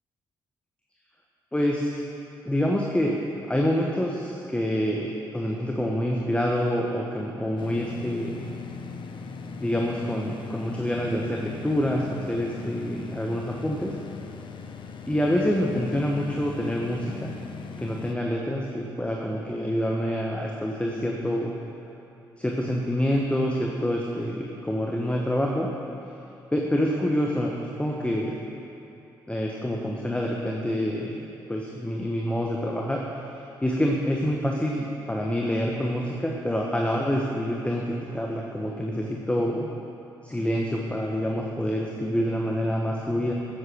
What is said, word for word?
Pues, digamos que hay momentos que donde me siento como muy inspirado o que o muy, este, digamos, con con muchas ganas de hacer lecturas o hacer, este, algunos apuntes. Y a veces me funciona mucho tener música que no tenga letras, que pueda como que ayudarme a a establecer cierto cierto sentimiento, cierto, este, como ritmo de trabajo. Pe pero es curioso, supongo que es como funciona de repente, pues, mi mis modos de trabajar. Y es que es muy fácil para mí leer con música, pero a la hora de escribir tengo que quitarla, como que necesito silencio para, digamos, poder escribir de una manera más fluida.